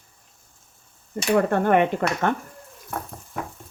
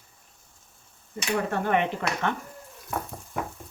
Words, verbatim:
ഇട്ട് കൊടുത്തൊന്ന് വഴറ്റി കൊടുക്കാം.